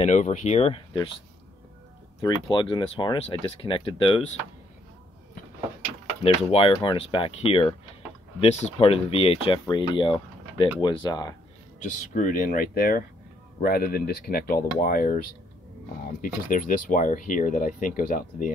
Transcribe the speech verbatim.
And over here, there's three plugs in this harness. I disconnected those. And there's a wire harness back here. This is part of the V H F radio that was uh, just screwed in right there, rather than disconnect all the wires, um, because there's this wire here that I think goes out to the